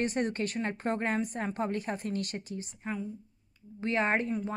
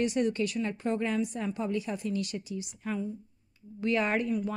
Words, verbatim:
educational programs and public health initiatives, and we are in one